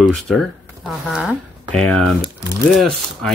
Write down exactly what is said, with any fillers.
booster. Uh-huh. And this, I